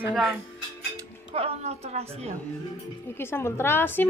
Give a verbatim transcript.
Kok ono terasi ya? Iki sambal terasi.